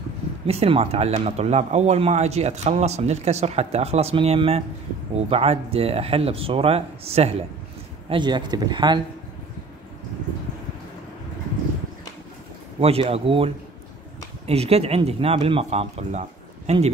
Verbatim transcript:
مثل ما تعلمنا طلاب، أول ما أجي أتخلص من الكسر حتى أخلص من يمه، وبعد أحل بصورة سهلة. أجي أكتب الحل وأجي أقول إيش قد عندي هنا بالمقام طلاب. عندي